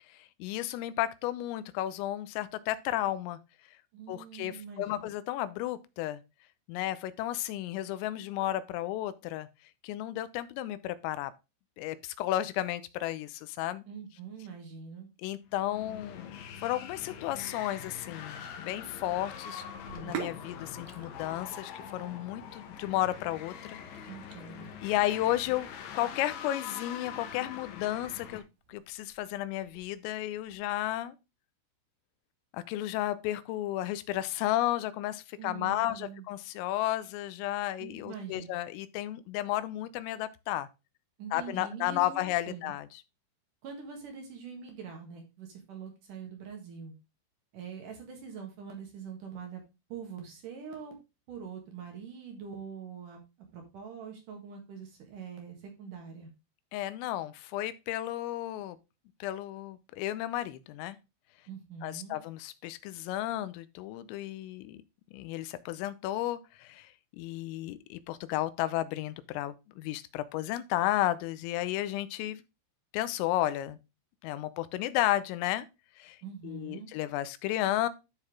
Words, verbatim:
E isso me impactou muito, causou um certo até trauma, porque Hum, foi uma imagino. coisa tão abrupta, né, foi tão assim, resolvemos de uma hora pra outra, que não deu tempo de eu me preparar, eh, psicologicamente pra isso, sabe. Uhum, imagino. Então, foram algumas situações, assim, bem fortes na minha vida, assim, de mudanças que foram muito de uma hora pra outra. Entendo. E aí hoje eu qualquer coisinha, qualquer mudança que eu que eu preciso fazer na minha vida, eu já aquilo já perco a respiração, já começo a ficar mal, já Uhum. fico ansiosa, já e ou Imagino. seja, e tenho demoro muito a me adaptar, sabe, Entendi. na Me na diz nova uma coisa, realidade. quando você decidiu imigrar, né, que você falou que saiu do Brasil, eh, essa decisão foi uma decisão tomada por você ou por outro, marido ou a a proposta, alguma coisa se eh, secundária? É, não, foi pelo pelo eu e meu marido, né. Nós Uhum. estávamos pesquisando e tudo, e e ele se aposentou, e e Portugal estava abrindo pra visto pra aposentados, e aí a gente pensou: "Olha, é uma oportunidade, né, e Uhum. de levar as crian"